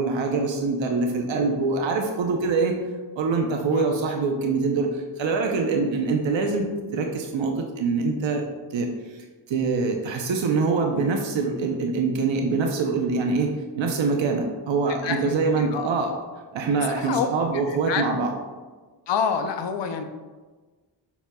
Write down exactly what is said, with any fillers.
والّا حاجة، بس أنت اللي في القلب وعارف خُده كده إيه، قُل له أنت أخويا وصاحبي والكلمتين دول. خلّي بالك ال ال ال أنت لازم تركّز في نقطة إن أنت ت ت تحسّسه إن هو بنفس ال ال الإمكانية، بنفس ال يعني إيه، بنفس المكانة، هو أنت زي ما أنت آه، إحنا إحنا بصراحة هو صحاب يعني وأخوات مع ساعات بعض. آه، لأ هو يعني